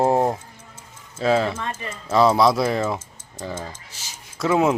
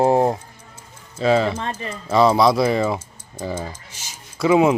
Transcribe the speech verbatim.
어, 예. 마들. 아, 마더예요. 예. 그러면